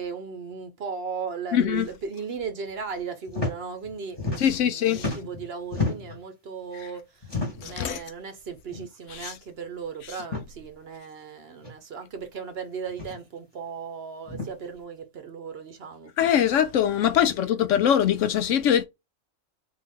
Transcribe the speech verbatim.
un, un po' la, mm-hmm. in linee generali la figura, no? Quindi sì, sì, sì. questo tipo di lavoro, quindi è molto non è, non è semplicissimo neanche per loro, però sì, non è, non è anche perché è una perdita di tempo un po' sia per noi che per loro, diciamo. Eh, esatto, ma poi soprattutto per loro, dico, cioè se io ti ho detto